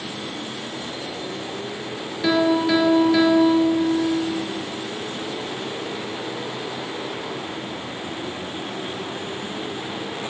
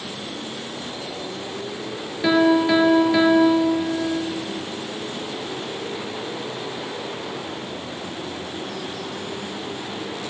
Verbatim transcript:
(no speech)